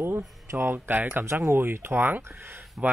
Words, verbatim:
cho cái cảm giác ngồi thoáng và